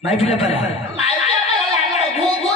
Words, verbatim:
mic ले पर